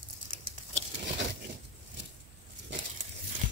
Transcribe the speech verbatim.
(no speech)